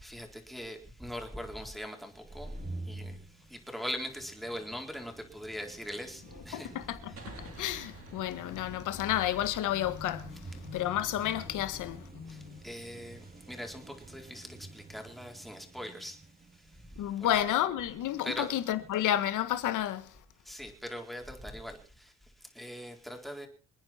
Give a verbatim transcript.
Fíjate que no recuerdo cómo se llama tampoco y, y probablemente si leo el nombre no te podría decir él es. Bueno, no, no pasa nada, igual ya la voy a buscar. Pero más o menos, ¿qué hacen? Eh, mira, es un poquito difícil explicarla sin spoilers. Bueno, un pero, poquito, spoileame, no pasa nada. Sí, pero voy a tratar igual. Eh, trata de